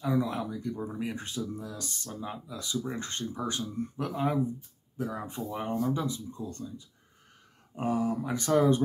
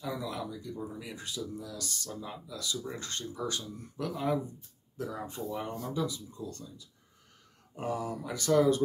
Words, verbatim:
I don't know how many people are going to be interested in this. I'm not a super interesting person, but I've been around for a while and I've done some cool things. Um, I decided I was going